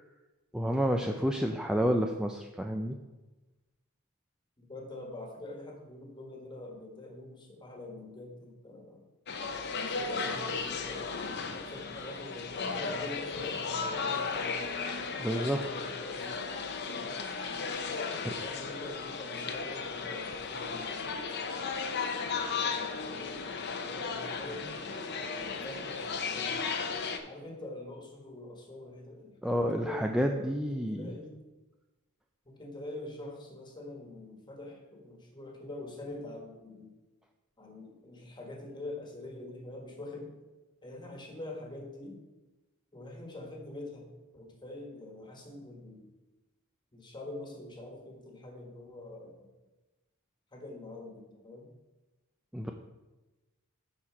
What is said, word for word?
وهما ما شافوش الحلاوة اللي في مصر، فاهمني؟ انت على فكره اي حد بيقول الجمله دي انا بتضايق منه الصراحه، لانه بجد انت المفروض يعني عشان تبقى واحد يعني عندك الدنيا كده تبقى واحد بالظبط. فاهم. بس يعني هم متعلمينها برضه بشكل يعني فاهم. عارف انت الأقصر وأسوان والحتت اه الحتت ديت الحاجات ممكن دي. تلاقي ممكن تلاقي شخص مثلا فاتح مشروع كده وساند على ال- على الحاجات اللي هي الأثرية دي، فاهم، مش واخد يعني. احنا عايشين على الحاجات دي واحنا مش عارفين قيمتها. أنت متخيل يعني؟ حاسس ان ال- إن الشعب المصري مش عارف قيمة الحاجة اللي هو الحاجة اللي معاهم دي، انت فاهم.